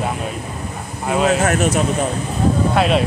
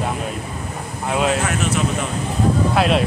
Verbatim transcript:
这样而已，还会太热抓不到，太热。